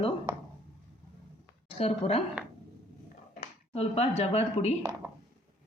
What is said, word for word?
ಕರ್ಪೂರ, ಸ್ವಲ್ಪ ಜವಾದ ಪುಡಿ,